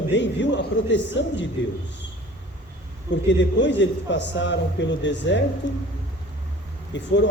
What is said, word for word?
Também viu a proteção de Deus, porque depois eles passaram pelo deserto e foram